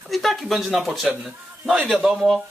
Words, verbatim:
I taki będzie nam potrzebny. No i wiadomo,